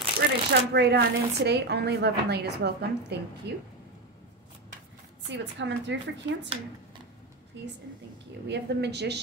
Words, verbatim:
We're going to jump right on in today. Only love and light is welcome. Thank you. Let's see what's coming through for Cancer. Please and thank you. We have the Magician.